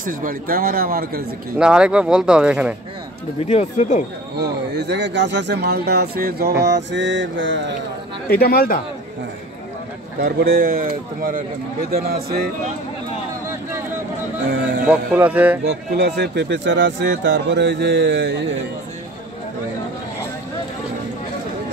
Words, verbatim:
না আরেকবার বলতে হবে এখানে ভিডিও হচ্ছে তো ও এই জায়গায় গাছ আছে মালটা আছে জবা আছে এটা মালটা হ্যাঁ তারপরে তোমার বেদানা আছে বকফুল আছে বকফুল আছে পেঁপে চারা আছে তারপরে ওই যে